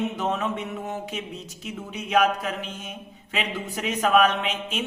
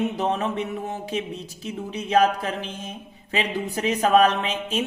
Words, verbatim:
दोनों बिंदुओं के बीच की दूरी ज्ञात करनी है। फिर दूसरे सवाल में इन